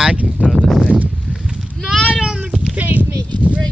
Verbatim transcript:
I can throw this thing. Not on the pavement, you break.